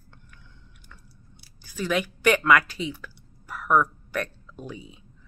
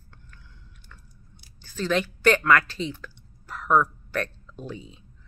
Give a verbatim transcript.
See, they fit my teeth perfectly.